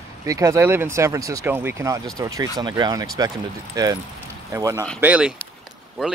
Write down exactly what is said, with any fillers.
because I live in San Francisco and we cannot just throw treats on the ground and expect them to do, and, and whatnot. Bailey,